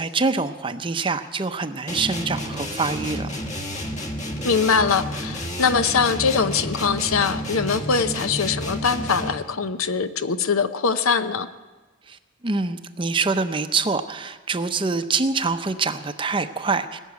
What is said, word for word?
在这种环境下就很难生长和发育了。明白了。那么像这种情况下，人们会采取什么办法来控制竹子的扩散呢？嗯，你说的没错，竹子经常会长得太快，